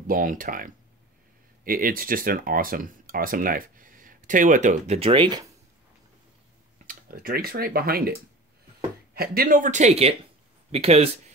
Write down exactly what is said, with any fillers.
long time. It's just an awesome, awesome knife. I'll tell you what though, the Drake, the Drake's right behind it. Didn't overtake it because